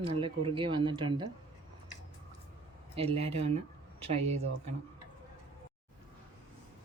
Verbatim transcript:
നല്ല കുറുകി വന്നിട്ടുണ്ട്. എല്ലാവരും ഒന്ന് ട്രൈ ചെയ്ത് നോക്കണം.